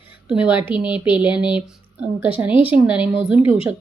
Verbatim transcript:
तुम्ही वाटीने, पेल्याने, कशानेही शेंगदाणे मोजून घेऊ शकता.